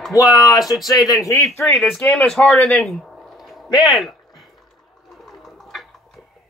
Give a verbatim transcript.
Well, I should say then Heat three. This game is harder than... Man.